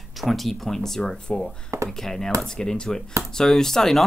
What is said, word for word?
twenty point zero four. Okay, now let's get into it. So starting off,